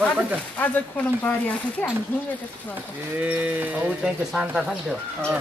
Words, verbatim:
आज खोलम परिया छ के हामी घुमे त्यस्तो ए औ चाहिँ के शान्त छ नि त्यो